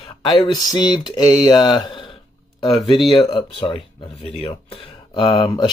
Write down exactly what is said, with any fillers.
I received a uh, a video. Uh, sorry, not a video. Um, a